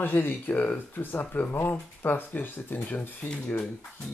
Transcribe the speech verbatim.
Angélique, euh, tout simplement parce que c'est une jeune fille euh, qui